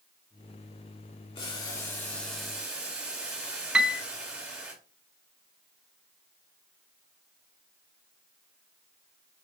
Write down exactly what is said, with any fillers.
(no speech)